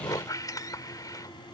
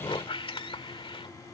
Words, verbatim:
(no speech)